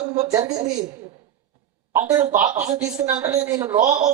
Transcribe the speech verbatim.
జరిగింది అంటే బాప్తిసం తీసుకున్నాకనే నేను లోకం